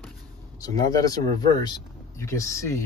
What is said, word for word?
So now that it's in reverse, you can see